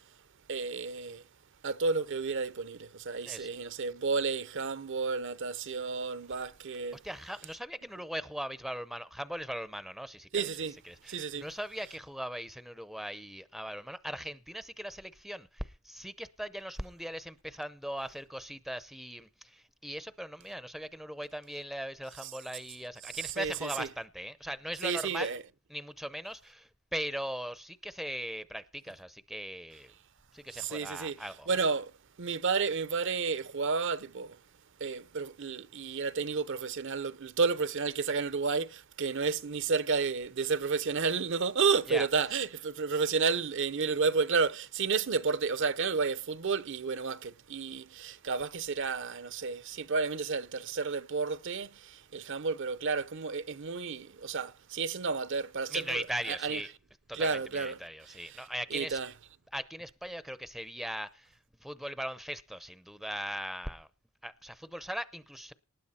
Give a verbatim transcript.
eh, a todo lo que hubiera disponible. O sea, hice, no sé, vóley, handball, natación, básquet. Hostia, no sabía que en Uruguay jugabais balonmano. Handball es balonmano, ¿no? Sí, sí, claro, sí, sí, sí. sí, sí, sí. No sabía que jugabais en Uruguay a balonmano. Argentina sí que la selección sí que está ya en los mundiales empezando a hacer cositas y... Y eso, pero no, mira, no sabía que en Uruguay también le habéis el handball ahí a sacar. Aquí en España sí, se juega sí, sí. bastante, ¿eh? O sea, no es lo sí, normal, sí, eh... ni mucho menos, pero sí que se practica, o sea, sí que, sí que se juega sí, sí, sí. algo. Bueno, mi padre, mi padre jugaba, tipo, eh, y era técnico profesional, lo, todo lo profesional que saca en Uruguay, que no es ni cerca de, de ser profesional, ¿no? Pero está, yeah. profesional a nivel Uruguay, porque claro, sí, no es un deporte, o sea, acá en Uruguay es fútbol y bueno, básquet, y capaz que será, no sé, sí, probablemente sea el tercer deporte, el handball, pero claro, es como, es muy, o sea, sigue siendo amateur. Para ser minoritario, por, a, sí, a, totalmente claro, minoritario, claro. sí. No, aquí, en es, aquí en España yo creo que sería fútbol y baloncesto, sin duda, o sea, fútbol sala, incluso